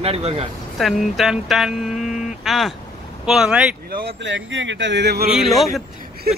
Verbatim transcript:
முன்னாடி பாருங்க done done done ஆ போலாம் ரைட். இந்த லோகத்துல எங்கேயும் கிட்டாது இது போல. இந்த லோகத்துல